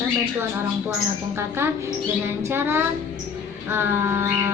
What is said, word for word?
bantuan orang tua maupun kakak dengan cara uh,